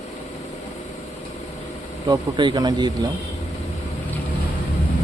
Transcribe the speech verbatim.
Top টোটা এখানে দিয়ে দিলাম।